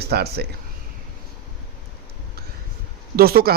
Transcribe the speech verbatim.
विस्तार से। दोस्तों